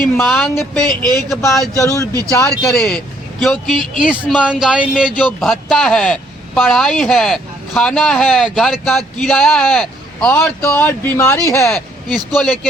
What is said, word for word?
मांग पे एक बार जरूर विचार करें, क्योंकि इस महंगाई में जो भत्ता है, पढ़ाई है, खाना है, घर का किराया है और तो और बीमारी है, इसको लेके